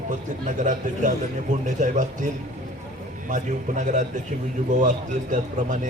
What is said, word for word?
उपस्थित नगराध्यक्ष आदरणीय बोंडे साहेब असतील, माजी उपनगराध्यक्ष विजूभाऊ असतील, त्याचप्रमाणे